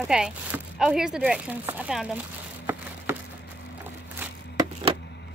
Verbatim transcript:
Okay. Oh, here's the directions. I found them.